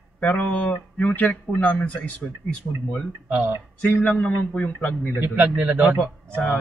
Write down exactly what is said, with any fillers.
Pero yung check po namin sa Eastwood, Eastwood Mall, uh, same lang naman po yung plug nila doon. Yung plug nila doon? Opo, sa